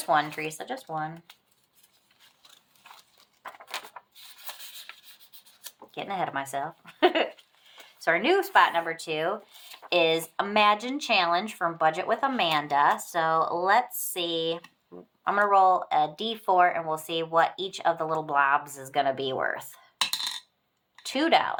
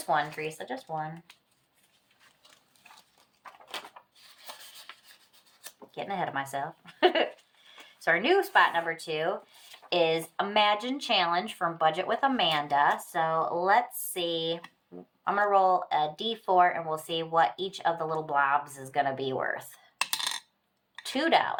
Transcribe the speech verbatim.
Just one, Teresa, just one. Getting ahead of myself. So our new spot number two is Imagine Challenge from Budget with Amanda. So let's see. I'm going to roll a D four and we'll see what each of the little blobs is going to be worth. two dollars.